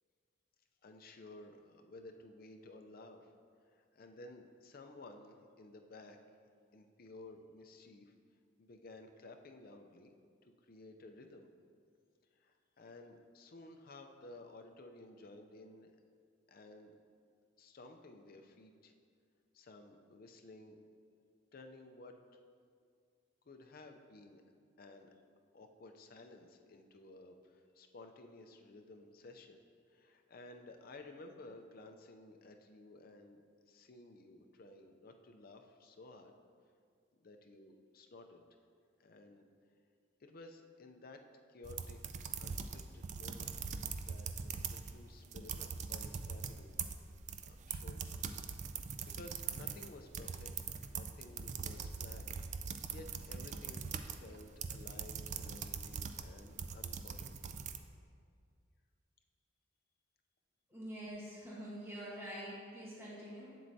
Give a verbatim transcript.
unsure uh, whether to wait or laugh. And then someone in the back, in pure mischief, began clapping loudly to create a rhythm. And soon half the auditorium joined in and stomping their feet, some whistling, turning what could have been an awkward silence into a spontaneous rhythm session. And I remember glancing at you and seeing you trying not to laugh so hard that you snorted. And it was in that chaotic, unscripted moment that the true spirit of college gathering uh, showed through. Because nothing was perfect, nothing was planned, yet everything felt alive, noisy, and unforgettable. Yes, you're right. Please continue.